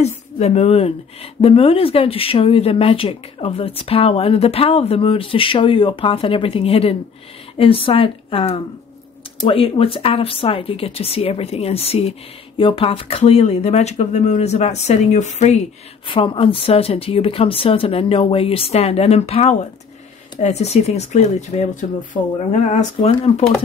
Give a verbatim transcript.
is the moon. The moon is going to show you the magic of its power, and the power of the moon is to show you your path and everything hidden inside. Um, what you, what's out of sight, you get to see everything and see your path clearly. The magic of the moon is about setting you free from uncertainty. You become certain and know where you stand, and empowered uh, to see things clearly, to be able to move forward. I'm going to ask one important